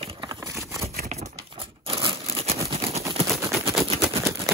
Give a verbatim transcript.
(no speech)